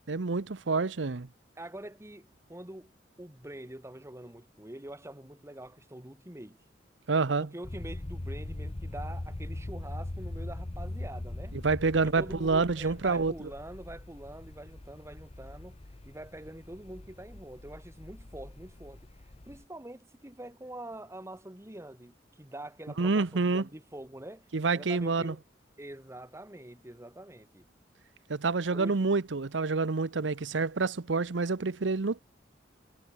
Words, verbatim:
É muito forte, velho. Agora que quando o Brand, eu tava jogando muito com ele, eu achava muito legal a questão do Ultimate. Aham. Porque o Ultimate do Brand mesmo que dá aquele churrasco no meio da rapaziada, né? E vai pegando, vai pulando de um pra outro. Vai pulando, vai pulando, e vai juntando, vai juntando, e vai pegando em todo mundo que tá em volta. Eu acho isso muito forte, muito forte. Principalmente se tiver com a, a massa de liande, que dá aquela proporção uhum. de fogo, né? Que vai exatamente, queimando. Exatamente, exatamente. Eu tava jogando muito, eu tava jogando muito também, que serve pra suporte, mas eu prefiro ele no